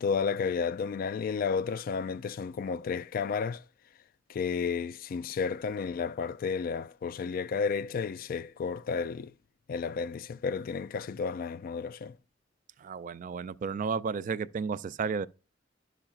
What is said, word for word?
toda la cavidad abdominal y en la otra solamente son como tres cámaras que se insertan en la parte de la fosa ilíaca derecha y se corta el, el apéndice, pero tienen casi todas la misma duración. Ah, bueno, bueno, pero no va a parecer que tengo cesárea.